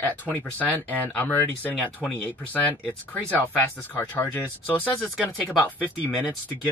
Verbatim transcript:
at twenty percent and I'm already sitting at twenty-eight percent. It's crazy how fast this car charges. So it says it's gonna take about fifty minutes to get